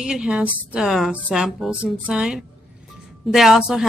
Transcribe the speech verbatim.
It has the samples inside. They also have